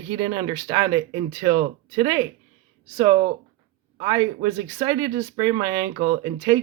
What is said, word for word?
he didn't understand it until today. So I was excited to sprain my ankle and take